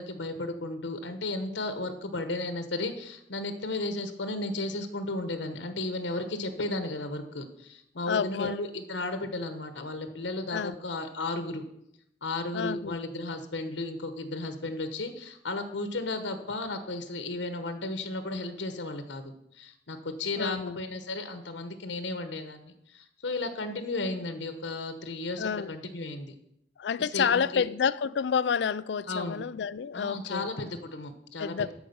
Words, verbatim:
కి భయపడుకుంటూ అంటే ఎంత వర్క్ బర్డెన్ అయినా సరే నా నెత్తి మీదేసేసుకొని నేను చేసేసుకుంటూ ఉండేదాన్ని. అంటే ఈవెన్ ఎవరికీ చెప్పేదాన్ని గాదు ఆ వర్క్. మా వదిన ఓకే. వాళ్ళు ఇద్దరు ఆడబిడ్డలనమాట. వాళ్ళ పిల్లలు ఆ! దాదాపుగా ఆరు ఆరుగురు. ఆరుగురు ఆహా! వాళ్ళిద్దరు హస్బెండ్‌లు, ఇంకొక ఇద్దరు హస్బెండ్‌లొచ్చి అలా కూర్చుంటారు తప్ప నాకు అసలు ఏవైనా వంట విషయంలో కూడా హెల్ప్ చేసేవాళ్ళు కాదు. నాకొచ్చి ఆహా! రాకపోయినా సరే అంతమందికి నేనే వండేదాన్ని. సో, ఇలా కంటిన్యూ అయిందండి. ఒక మూడు ఇయర్స్ ఆ! అట్లా కంటిన్యూ అయింది. అంటే చాలా సేవింగ్‌కి పెద్ద కుటుంబం అని అనుకోవచ్చా అవును. మనం దాన్ని? ఆ! ఓకే. చాలా పెద్ద కుటుంబం. చాలా పెద్ద పెద్ద